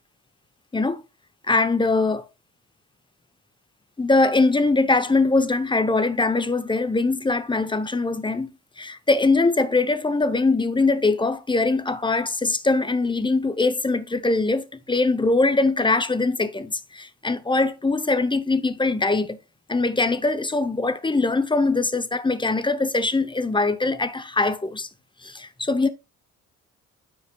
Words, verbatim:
you know, and uh, the engine detachment was done, hydraulic damage was there, wing slat malfunction was then. The engine separated from the wing during the takeoff, tearing apart system and leading to asymmetrical lift. Plane rolled and crashed within seconds, and all two hundred seventy-three people died. And mechanical, so what we learn from this is that mechanical precision is vital at a high force. So we